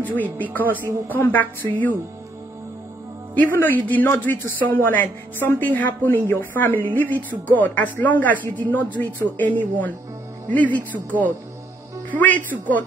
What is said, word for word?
Do it because it will come back to you. Even though you did not do it to someone and something happened in your family, leave it to God. As long as you did not do it to anyone, leave it to God. Pray to God.